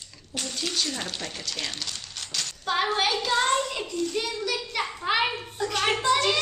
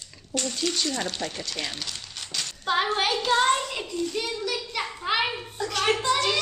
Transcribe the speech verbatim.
We'll teach you how to play Catan. By the way, guys, if you didn't lick that